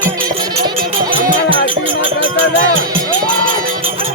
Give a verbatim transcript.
(no speech)